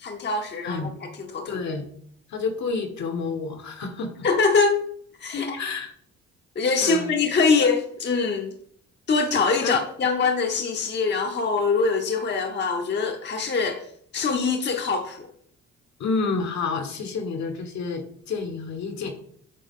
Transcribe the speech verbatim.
很挑食啊，那嗯，还挺头疼的。对，他就故意折磨我。我觉得幸福嗯，你可以，嗯，多找一找相关的信息，然后如果有机会的话，我觉得还是兽医最靠谱。嗯，好，谢谢你的这些建议和意见。